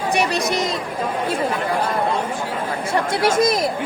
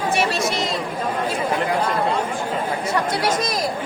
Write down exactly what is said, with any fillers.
সবচেয়ে বেশি কি বলবো সবচেয়ে বেশি